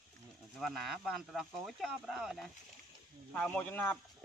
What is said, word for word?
วันnào ban từ đó cối cho đó rồi nè. Thảo một chân nạp